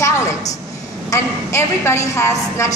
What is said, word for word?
talent. And everybody has not